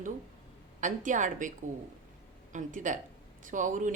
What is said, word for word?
ಒಂದು ಅಂತ್ಯ ಆಡಬೇಕು ಅಂತಿದ್ದಾರೆ. ಸೊ ಅವರು